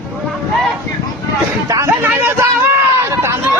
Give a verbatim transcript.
টান